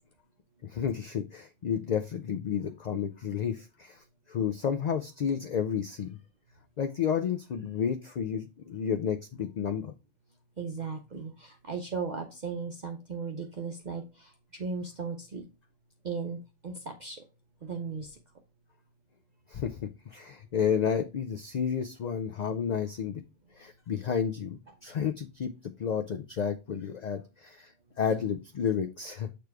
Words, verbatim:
You'd definitely be the comic relief who somehow steals every scene. Like the audience would wait for you, your next big number. Exactly. I'd show up singing something ridiculous like Dreams Don't Sleep in Inception, the musical. And I'd be the serious one harmonizing be- behind you, trying to keep the plot on track while you add ad libs lyrics.